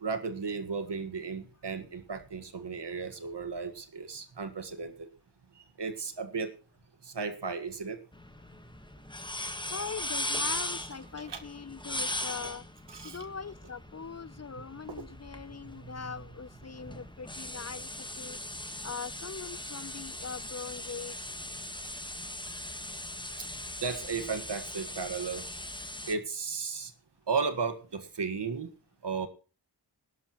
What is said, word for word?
rapidly evolving the im- and impacting so many areas of our lives is unprecedented. It's a bit sci-fi, isn't it? Why does have sci-fi feel to it? Uh, though I suppose uh, Roman engineering would have seemed pretty realistic to uh, someone from the uh, Bronze Age. That's a fantastic parallel. It's all about the fame of